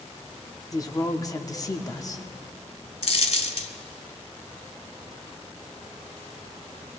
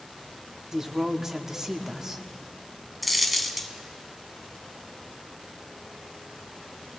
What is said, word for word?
These rogues have deceived us.